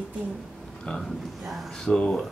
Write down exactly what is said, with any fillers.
Meeting. Uh, yeah. So